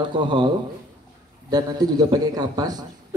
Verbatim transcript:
alkohol dan nanti juga pakai kapas.